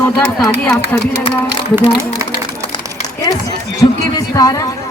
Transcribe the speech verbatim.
जोरदार ताली आप सभी लगा बजाए। इस झुग्गी विस्तारक